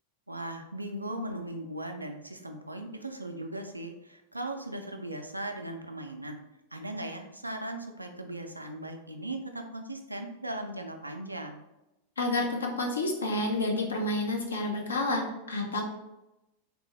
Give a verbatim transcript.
Wah, bingo, menu mingguan, dan sistem poin itu seru juga sih. Kalau sudah terbiasa dengan permainan, ada nggak ya saran supaya kebiasaan baik ini tetap konsisten dalam jangka panjang? Agar tetap konsisten, ganti permainan secara berkala atau